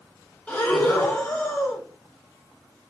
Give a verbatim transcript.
(no speech)